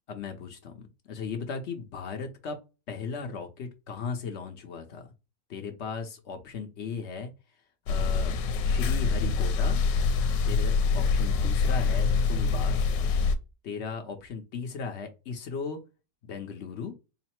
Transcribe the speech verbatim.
अब मैं पूछता हूँ। अच्छा ये बता कि भारत का पहला रॉकेट कहाँ से लॉन्च हुआ था। तेरे पास ऑप्शन ए है अ, श्री हरिकोटा। तेरे ऑप्शन दूसरा है तुंगबाग। तेरा ऑप्शन तीसरा है इसरो बेंगलुरु।